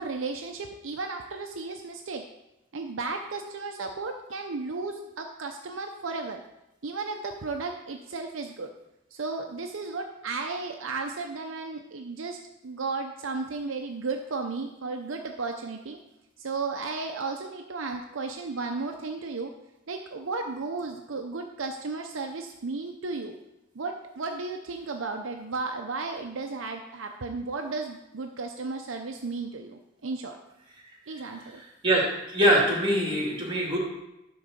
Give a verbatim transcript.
relationship even after a serious mistake. And bad customer support can lose a customer forever, even if the product itself is good. So this is what I answered them, and it just got something very good for me, for a good opportunity. So I also need to question one more thing to you, like what goes good customer service mean to you? What what do you think about that? Why, why it does happen? What does good customer service mean to you? In short, please answer it. Yeah, yeah. To me, to me, good